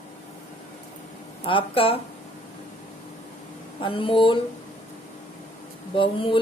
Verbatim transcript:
आपका अनमोल बहुमूल्य